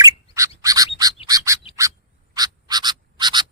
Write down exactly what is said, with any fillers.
(no speech)